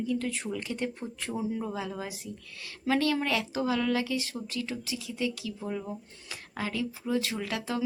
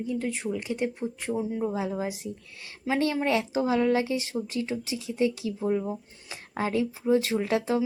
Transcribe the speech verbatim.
কিন্তু ঝোল খেতে প্রচণ্ড ভালোবাসি, মানে আমার এত ভালো লাগে সবজি টবজি খেতে কি বলবো। আর এই পুরো ঝোলটা তো